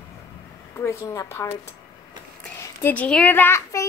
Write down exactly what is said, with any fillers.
breaking apart. Did you hear that, Faith?